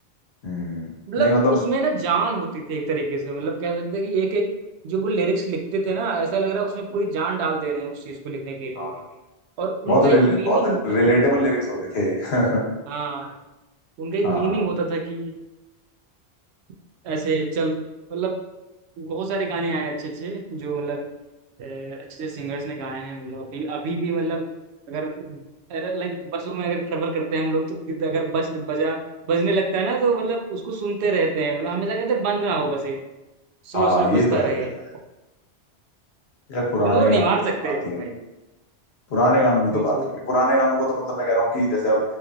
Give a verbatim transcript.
हुँ, नहीं मतलब मतलब उसमें ना जान होती थी एक तरीके से मतलब कह सकते हैं कि एक-एक जो वो लिरिक्स लिखते थे ना, ऐसा लग रहा है उसमें पूरी जान डाल दे रहे हैं उस चीज़ को लिखने के लिए हाँ, और बहुत उनका एक रिल बहुत मीनिंग रिलेटेबल लिरिक्स होते थे। हाँ, उनका एक मीनिंग हाँ। होता था कि ऐसे चल मतलब बहुत सारे गाने आए अच्छे-अच्छे जो मतलब अ, अच्छे सिंगर्स ने गाए हैं मतलब अभी अभी भी मतलब अगर अगर लाइक बसों में अगर ट्रैवल करते हैं हम लोग तो इत अगर बस बजा बजने लगता है ना तो मतलब उसको सुनते रहते हैं मतलब हमेशा कहते हैं बंद ना हो बस ये, स्लो-स्लो हाँ, ये तो बजता है रहे। यार। यार मतलब पुराने नहीं गानों मार की तो सकते बात ही भाई। पुराने गानों की तो जी, बात ही जी। नहीं। पुराने गानों को तो मतलब मैं कह रहा हूँ कि जैसे अब